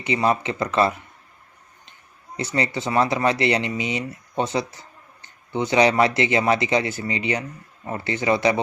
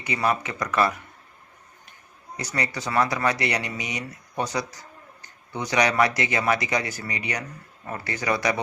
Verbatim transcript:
की माप के प्रकार। इसमें एक तो समांतर माध्य यानी मीन, औसत, दूसरा है माध्य की अमाध्यिका जैसे मीडियन, और तीसरा होता है